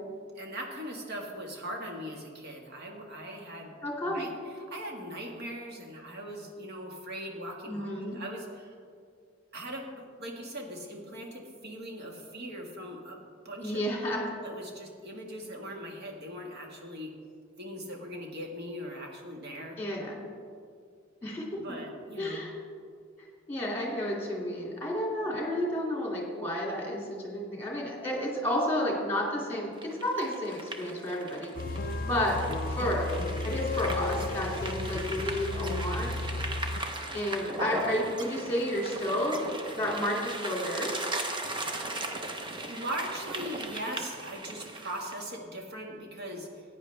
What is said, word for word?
And that kinda stuff was hard on me as a kid. I w I had How night come? I had nightmares, and I was, you know, afraid walking around. Mhm. I was I had a like you said, this implanted feeling of fear from a bunch of Yeah. that was just images that were in my head. They weren't actually things that were gonna get me or actually there. Yeah. But, you know Yeah, I get what you mean. I don't know, I really don't know, like, why that is such a big thing. I mean, i it's also, like, not the same it's not the same experience for everybody, but for I guess for us, that thing, like, really a lot. And I I would you say you're still that mark is still there? Largely, yes, I just process it different because